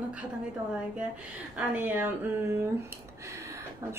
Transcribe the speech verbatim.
가당했던 거게 아니 음